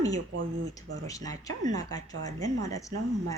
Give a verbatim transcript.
የቆዩ ዩቲዩበሮች ናቸው፣ እናውቃቸዋለን ማለት ነው።